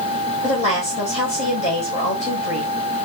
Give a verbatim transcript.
But alas, those halcyon days were all too brief.